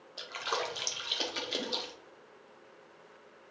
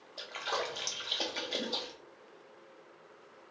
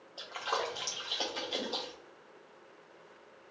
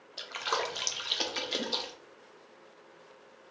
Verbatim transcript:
(no speech)